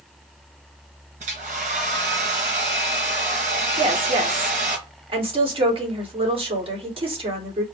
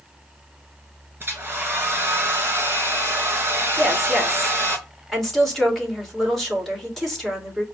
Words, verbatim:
Yes, yes. And still stroking her little shoulder, he kissed her on the